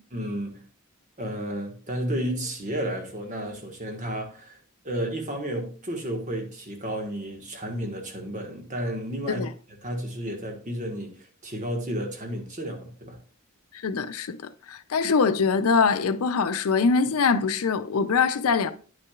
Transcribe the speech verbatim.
嗯呃，但是对于企业来说，那首先它呃一方面就是会提高你产品的成本，但另外一方对。面它其实也在逼着你提高自己的产品质量嘛，对吧？是的，是的，但是我觉得也不好说，因为现在不是，我不知道是在两